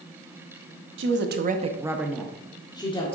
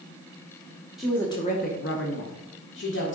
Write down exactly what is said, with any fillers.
She was a terrific rubberneck. She dealt